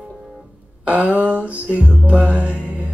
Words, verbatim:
I'll say goodbye.